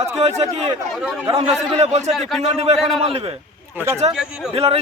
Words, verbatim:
আজকে হয়েছে কি গ্রামবাসী মিলে বলছে কি ফিঙ্গার নিবে, এখানে মাল নিবে, ঠিক আছে ডিলার